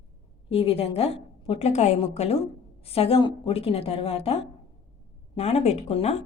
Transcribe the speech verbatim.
ఈ విధంగా పొట్లకాయ ముక్కలు సగం ఉడికిన తర్వాత నానబెట్టుకున్న